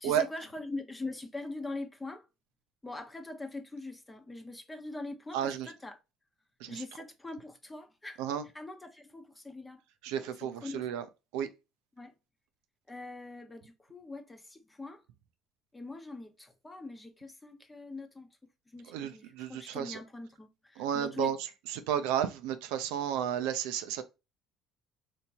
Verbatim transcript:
Tu sais Ouais. quoi? Je crois que je me je me suis perdue dans les points. Bon, après toi, tu as fait tout juste, hein, mais je me suis perdue dans les points Ah, parce je que me toi, tu as je me j'ai suis tro sept points pour toi. Hein, hein. Ah non, tu as fait faux pour celui-là. J'ai fait C'est faux le pour premier celui-là. Oui. Ouais. Heu, bah, du coup, ouais, tu as six points et moi, j'en ai trois, mais j'ai que cinq, heu, notes en tout. Je me suis De perdue. Je de crois que toute je t'ai mis façon un point de trop. ouais, Dans tous les bon, c c'est pas grave, mais de toute façon, heu, là, c'est ça ça